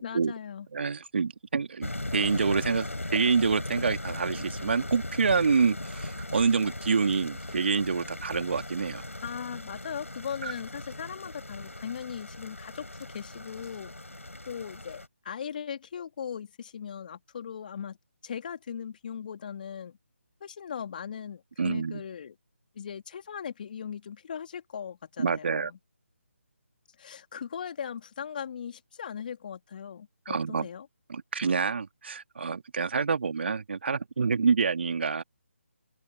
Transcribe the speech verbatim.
음 맞아요. 아 그 생 개인적으로 생각 개개인적으로 생각이 다 다르시겠지만 꼭 필요한 어느 정도 비용이 개개인적으로 다 다른 것 같긴 해요. 아 맞아요. 그거는 사실 사람마다 다르고 당연히 지금 가족도 계시고 또 이제 아이를 키우고 있으시면 앞으로 아마 제가 드는 비용보다는 훨씬 더 많은 음. 금액을 이제 최소한의 비용이 좀 필요하실 것 맞아요. 같잖아요. 그거에 대한 부담감이 쉽지 않으실 것 같아요. 어 뭐 어떠세요? 그냥 어 그냥 살다 보면 그냥 살아 있는 게 아닌가.